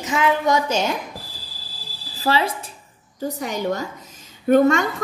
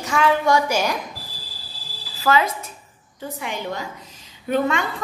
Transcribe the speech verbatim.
খাৰ গতে first two চাই লোৱা ৰোমান